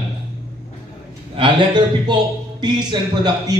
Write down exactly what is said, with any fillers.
Uh, letter P po, peace and productivity.